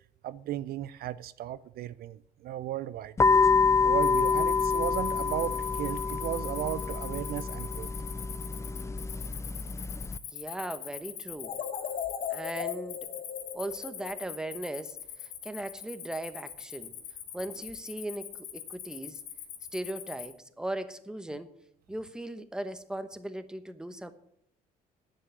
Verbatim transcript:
upbringing had stopped their win, uh, worldwide worldview, and it wasn't about guilt; it was about awareness and growth. Yeah, very true. And also, that awareness can actually drive action. Once you see inequities, stereotypes, or exclusion, you feel a responsibility to do some,